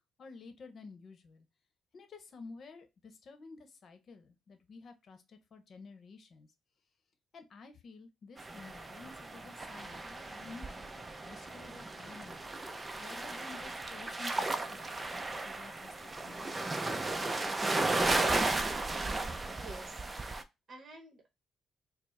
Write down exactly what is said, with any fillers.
or later than usual. And it is somewhere disturbing the cycle that we have trusted for generations. And I feel this imbalance is a sign that we need to restore the balance rather than just forcing ourselves to do just the opposite. Yes. And